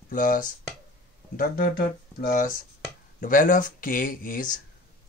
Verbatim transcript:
plus dot dot dot plus the value of k is